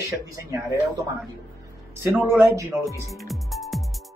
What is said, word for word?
riesci a disegnare, è automatico. Se non lo leggi non lo disegni.